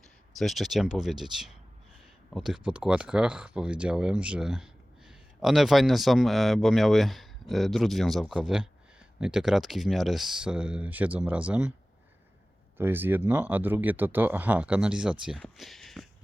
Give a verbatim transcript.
Co jeszcze chciałem powiedzieć o tych podkładkach? Powiedziałem, że one fajne są, bo miały drut wiązałkowy. No i te kratki w miarę siedzą razem. To jest jedno, a drugie to to, aha, kanalizacja.